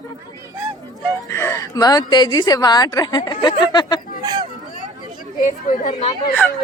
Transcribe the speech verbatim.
बहुत तेजी से बांट रहे हैं।